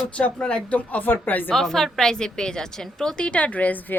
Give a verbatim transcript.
হচ্ছে আপনার একদম অফার প্রাইসে অফার প্রাইসে পেয়ে যাচ্ছেন প্রতিটা ড্রেস।